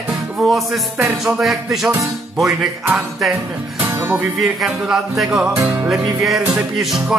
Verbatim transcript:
włosy sterczą tak jak tysiąc bujnych anten. Mówi Wilhelm do Dantego, lepiej wiersze pisz